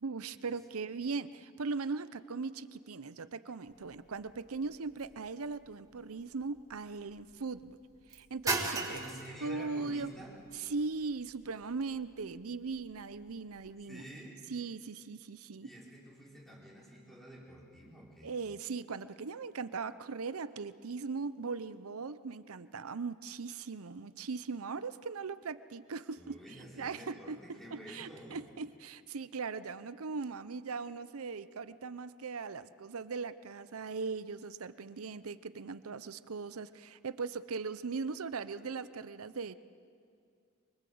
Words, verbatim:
Uy, pero qué bien. Por lo menos acá con mis chiquitines, yo te comento. Bueno, cuando pequeño siempre a ella la tuve en porrismo, a él en fútbol. Entonces siempre ¿En serio era estudio. porrista? Sí, supremamente. Divina, divina, divina. ¿Sí? Sí, sí, sí, sí, ¿Y sí. es que tú fuiste también así toda deportiva o qué? Eh, sí, cuando pequeña me encantaba correr, atletismo, voleibol, me encantaba muchísimo, muchísimo. Ahora es que no lo practico. Uy, Ya- hacías deporte, qué bueno. Sí, claro, ya uno como mami, ya uno se dedica ahorita más que a las cosas de la casa, a ellos, a estar pendiente, que tengan todas sus cosas. He puesto que los mismos horarios de las carreras de